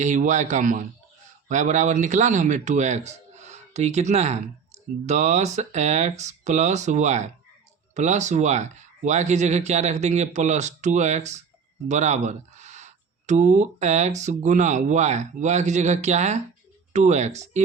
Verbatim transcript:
यही y का मान, y बराबर निकला ना हमें टू एक्स, तो ये कितना है दस x plus Y plus Y, Y की जगह क्या रख देंगे प्लस टू एक्स बराबर to x Guna Y, Y की जगह क्या है टू एक्स।